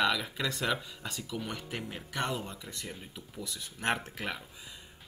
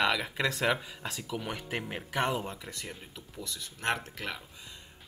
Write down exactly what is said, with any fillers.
hagas crecer, así como este mercado va creciendo y tú posicionarte, claro.